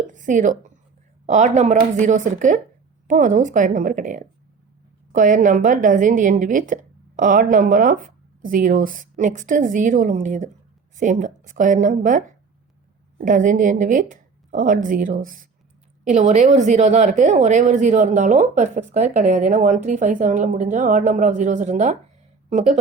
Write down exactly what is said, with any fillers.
Zero, add number of zeros இருக்குது, இப்போ அதுவும் ஸ்கொயர் நம்பர் கிடையாது. Square number doesn't end with add number of zeros. Next ஜீரோவில் முடியுது, சேம் தான். Square number doesn't end with add zeros. இல்லை ஒரே ஒரு ஜீரோ தான் இருக்குது, ஒரே ஒரு ஜீரோ இருந்தாலும் பெர்ஃபெக்ட் ஸ்கொயர் கிடையாது. ஏன்னா ஒன் த்ரீ ஃபைவ் செவனில் முடிஞ்சால் ஆட் நம்பர் ஆஃப் ஜீரோஸ் இருந்தால் நமக்கு